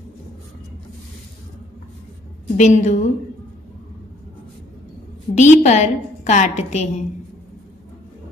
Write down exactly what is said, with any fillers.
बिंदु डी पर काटते हैं।